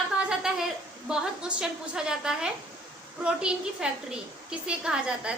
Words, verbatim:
कहा जाता है, बहुत क्वेश्चन पूछा जाता है, प्रोटीन की फैक्ट्री किसे कहा जाता है?